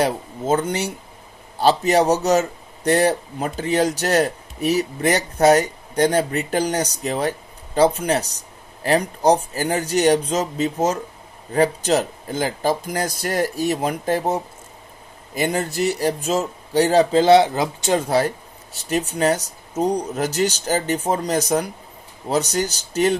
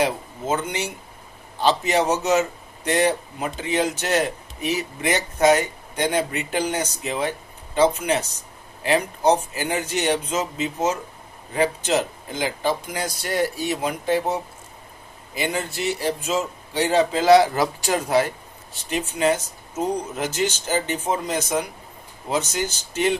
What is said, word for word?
Warning આપ્યા વગર તે મટીરિયલ છે એ બ્રેક થાય તેને બ્રિટલનેસ કહેવાય. Toughness એમ્પ્ટ of energy absorb before રેપ્ચર એટલે ટફનેસ છે એ one type of energy absorb કર્યા પહેલાં રપ્ચર થાય. સ્ટીફનેસ ટુ રજિસ્ટ અ ડિફોર્મેશન વર્સિસ સ્ટીલ